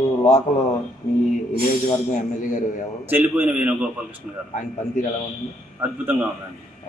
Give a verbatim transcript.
Local మీ నియోజకవర్గం MLA గారు ఎవరు? చెల్లిపోయిన వేణుగోపాలకృష్ణ గారు. ఆయన పనితీరు ఎలా ఉంది? అద్భుతంగా ఉందండి.